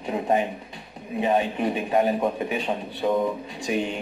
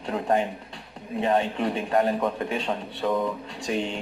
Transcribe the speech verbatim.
through time, yeah, including talent competition. So, si